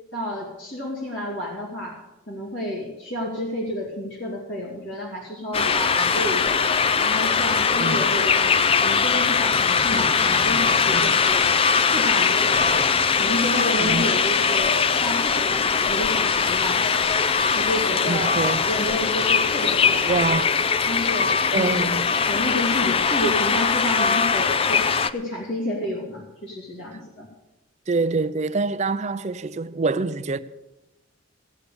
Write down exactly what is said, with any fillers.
到市中心来玩的话，可能会需要支费这个停车的费用，我觉得还是稍微比较昂贵一点。然后像中国这边，我们这边是在城市嘛，城市是就是不管这个民间的人有一些大体有一点奇嘛，就是觉得我们这边是特别好，但是嗯，我们自己自己平常非常的会会产生一些费用嘛，确实是这样子的。对对对，但是当趟确实就是，我就只觉得